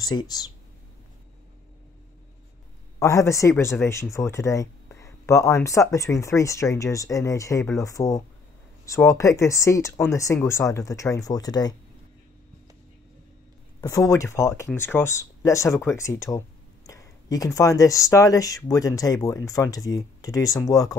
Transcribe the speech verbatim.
seats. I have a seat reservation for today, but I'm sat between three strangers in a table of four, so I'll pick this seat on the single side of the train for today. Before we depart King's Cross, let's have a quick seat tour. You can find this stylish wooden table in front of you to do some work on.